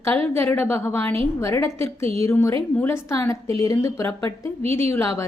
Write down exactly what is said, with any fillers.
கல் கருட பகவானே வருடத்திற்கு இருமுறை மூலஸ்தானத்தில் இருந்து புறப்பட்டு வீதியுலா